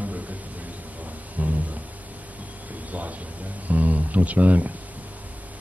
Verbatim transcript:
Mm. Mm, that's right.